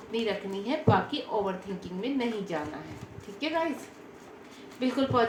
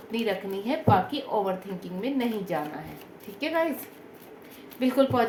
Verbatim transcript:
नहीं रखनी है, बाकी ओवर थिंकिंग में नहीं जाना है। ठीक है गाइस, बिल्कुल